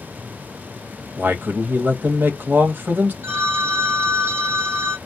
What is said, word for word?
Why couldn't he let them make cloth for themselves?